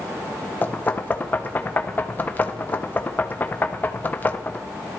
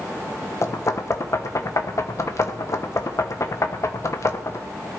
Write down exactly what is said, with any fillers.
(no speech)